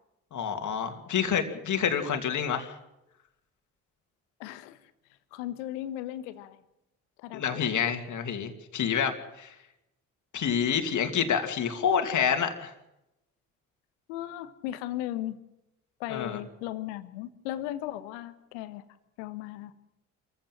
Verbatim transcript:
อ๋อพี่เคยพี่เคยดูคอนจูริงปะคอนจูริงเป็นเรื่องเกี่ยวกับอะไรถ้าเดาถูกหนังผีไงหนังผีผีแบบผีผีอังกฤษอะผีโคตรแค้นอะเออมีครั้งหนึ่งไปเออลงหนังแล้วเพื่อนก็บอกว่าแกเรามา